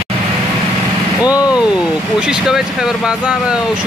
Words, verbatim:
ओ कोशिश कवे खैबर बाजार